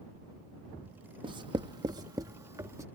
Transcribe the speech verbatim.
(no speech)